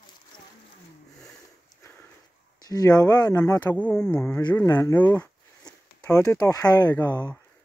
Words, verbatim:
chỉ giờ vợ nằm hoa thấu cũng một chút nè nếu thấu tới tao hai cái